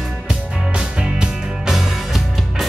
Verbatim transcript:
(no speech)